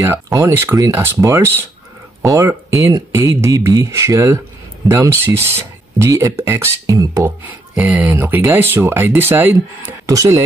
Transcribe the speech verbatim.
on screen as bars or in A D B shell D A M sys G F X info. And okay guys, so I decide to select